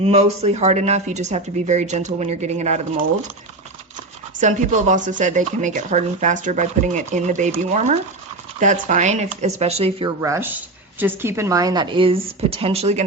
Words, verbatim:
mostly hard enough. You just have to be very gentle when you're getting it out of the mold. Some people have also said they can make it harden faster by putting it in the baby warmer. That's fine, if, especially if you're rushed. Just keep in mind that is potentially going to